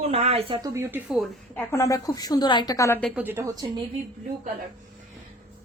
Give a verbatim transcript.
Nice, এত beautiful. এখন আমরা খুব সুন্দর আরেকটা কালার দেখবো যেটা হচ্ছে নেভি ব্লু কালার।